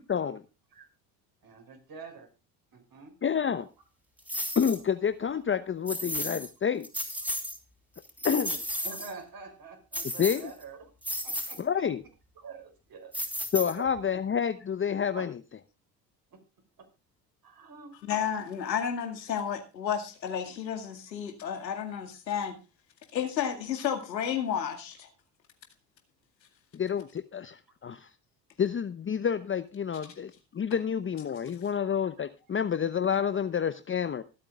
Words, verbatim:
So, and a debtor. Mm-hmm. Yeah, because their contract is with the United States. See? Right. Yes, yes. So how the heck do they have anything? Yeah, I don't understand what what's like. He doesn't see. Uh, I don't understand. It's like he's so brainwashed. They don't. Uh, uh, this is these are like you know. He's a newbie more. He's one of those like. Remember, there's a lot of them that are scammers.